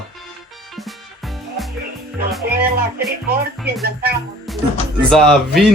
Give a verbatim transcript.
Za win